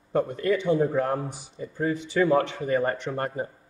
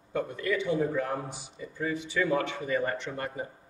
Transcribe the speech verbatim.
but with eight hundred grams it proves too much for the electromagnet.